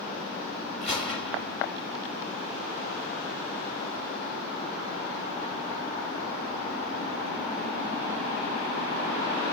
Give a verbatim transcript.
(no speech)